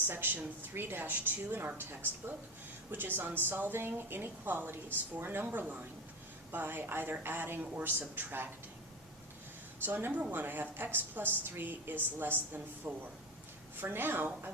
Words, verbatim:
section three dash two in our textbook, which is on solving inequalities for a number line by either adding or subtracting. So on number one, I have x plus three is less than four. For now, I